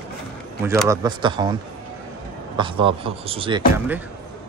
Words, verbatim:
مجرد بفتح هون لحظة بحط خصوصية كاملة.